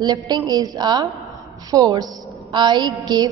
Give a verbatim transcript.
Lifting is a force. I give